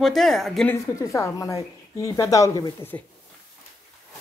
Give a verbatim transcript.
పోతే గిన్నె తీసుకొచ్చేసి మన ఈ పెద్ద ఆవులకి పెట్టేసి